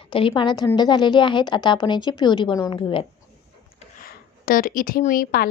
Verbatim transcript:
तर ही पानं थंड झालेली आहेत. आता आपण याची प्युरी बनवून घेऊयात. तर इथे मी पालक